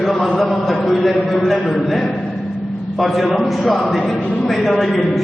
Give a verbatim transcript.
Zamanında köylerin önüne önüne parçalanmış, şu andaki durum meydana gelmiş.